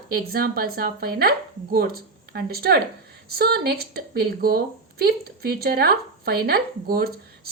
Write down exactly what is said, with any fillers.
examples of final goods. Understood? So next we'll go fifth feature of final goods.